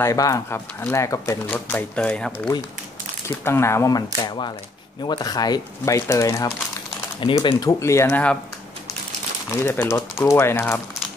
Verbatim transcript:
อะไรบ้างครับอันแรกก็เป็นรสใบเตยครับอุ้ยคิดตั้งนานว่ามันแปลว่าอะไรนึกว่าตะไคร้ใบเตยนะครับอันนี้ก็เป็นทุเรียนนะครับอันนี้จะเป็นรสกล้วยนะครับ